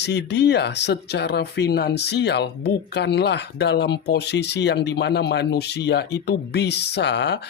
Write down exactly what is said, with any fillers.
dia secara finansial bukanlah dalam posisi yang dimana manusia itu bisa